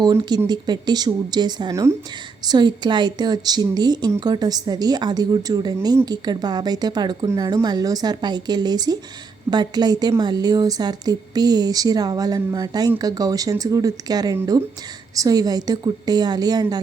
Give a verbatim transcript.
Phone కిందికి పెట్టి shoot చేశాను. సో ఇట్లా అయితే వచ్చింది. ఇంకోటి వస్తుంది, అది కూడా చూడండి. ఇంక ఇక్కడ బాబు అయితే పడుకున్నాడు. మళ్ళీ ఒకసారి పైకి వెళ్ళేసి బట్టలు అయితే మళ్ళీ ఒకసారి తిప్పి వేసి రావాలన్నమాట. ఇంకా గౌషన్స్ కూడా ఉతికా రెండు. సో ఇవైతే కుట్టేయాలి. అండ్